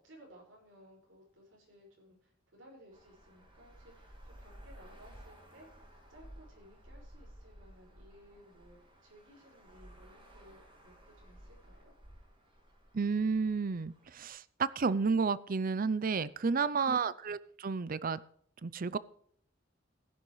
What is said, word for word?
억지로 나가면 그것도 사실 좀 부담이 될 수 있으니까 혹시 좀 밖에 나갔을 때 짧고 재밌게 할 수 있을 만한 일, 뭐 즐기시는 일 이런 거 몇 개 좀 있을까요? 음. 딱히 없는 것 같기는 한데 음. 그나마 그래도 좀 내가 좀 즐겁